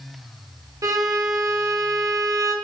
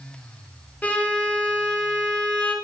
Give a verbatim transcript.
(no speech)